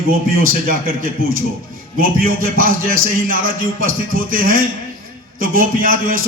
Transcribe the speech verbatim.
गोपियों से जाकर के पूछो। गोपियों के पास जैसे ही नारद जी उपस्थित होते हैं तो गोपियां जो है